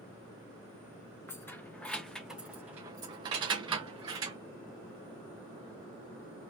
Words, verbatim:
(no speech)